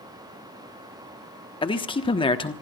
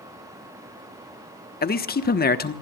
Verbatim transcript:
At least keep him there till